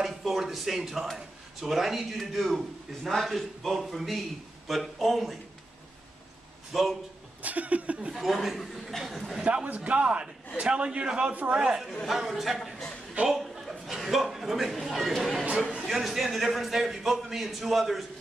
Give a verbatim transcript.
forward at the same time. So what I need you to do is not just vote for me, but only vote for me. That was God telling you to vote for Ed. Pyrotechnics. Vote, vote for me. Okay. So, do you understand the difference there? If you vote for me and two others,